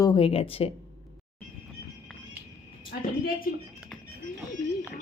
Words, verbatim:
হয়ে গেছে।